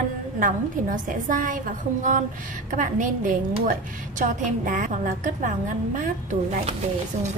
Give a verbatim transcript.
nóng thì nó sẽ dai và không ngon. Các bạn nên để nguội, cho thêm đá hoặc là cất vào ngăn mát, tủ lạnh để dùng.